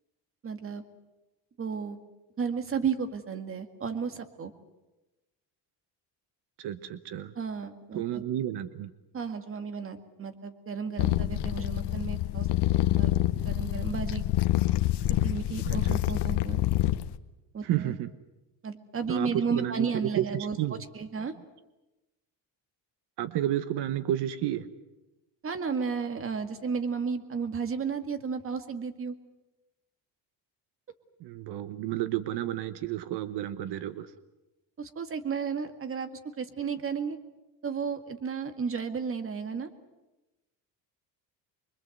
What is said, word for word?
मतलब वो घर में सभी को पसंद है, ऑलमोस्ट सबको। अच्छा, अच्छा, अच्छा। हाँ, तो मतलब मम्मी ही बनाती हैं? हाँ, हाँ, जो मम्मी बना मतलब गरम-गरम तवे पे वो जो मक्खन में खाओ और गरम-गरम भाजी खट्टी-मीठी ओह अच्छा। हो, हो, हो, हो! वो तो मतलब तो अभी आप मेरे मुँह उसको में बनाने पानी की आने कभी लगा है कोशिश वो की? सोच के। हाँ? आपने कभी उसको बनाने की कोशिश की है? हाँ ना, मैं अ, जैसे मेरी मम्मी अगर भाजी बनाती है तो मैं पाव सेक देती हूँ। उम, वाओ! मतलब जो बना-बनाई चीज़ उसको आप गरम कर दे रहे हो बस। उसको सेकना है ना, अगर आप उसको क्रिस्पी नहीं करेंगे, तो वो इतना एन्जॉयबल नहीं रहेगा ना।